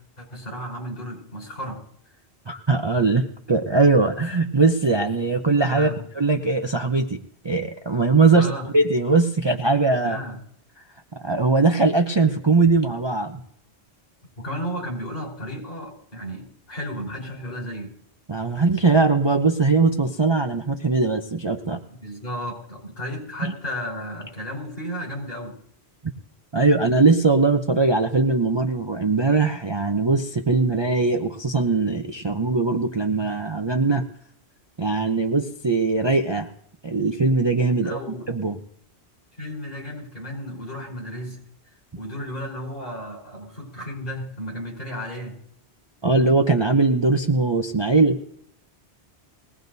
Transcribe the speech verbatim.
الصراحة عامل دور مسخرة. اقول لك ايوه. بص يعني كل حاجه اه. بتقول لك ايه صاحبتي، إيه ماي ماذر اه. صاحبتي، بص كانت حاجه. اه. هو دخل اكشن في كوميدي مع بعض. وكمان هو كان بيقولها بطريقة يعني حلوة، محدش عارف يقولها زيه. ما حدش هيعرف بقى، بص هي متفصله على محمود حميده بس مش اكتر. بالظبط، طريقة حتى كلامه فيها جامدة أوي. ايوه انا لسه والله متفرج على فيلم الممر امبارح، يعني بص فيلم رايق، وخصوصا الشرنوبي برضك لما غنى، يعني بص رايقه. الفيلم ده جامد لا، قوي بحبه. الفيلم ده جامد كمان، ودور أحمد رزق، ودور الولد اللي هو أبو صوت تخين ده لما كان بيتريق عليه. اه اللي هو كان عامل دور اسمه اسماعيل.